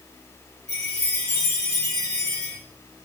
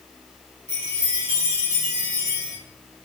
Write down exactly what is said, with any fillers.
(no speech)